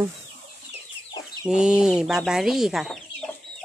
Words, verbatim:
นี่บาร์บารี่ค่ะ